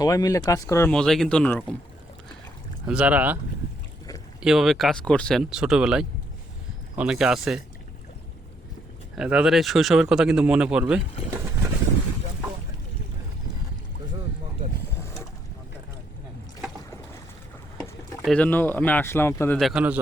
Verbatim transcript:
সবাই মিলে কাজ করার মজাই কিন্তু অন্যরকম। যারা এভাবে কাজ করছেন ছোটোবেলায় অনেকে আছে, তাদের এই শৈশবের কথা কিন্তু মনে পড়বে। এই জন্য আমি আসলাম আপনাদের দেখানোর জন্য।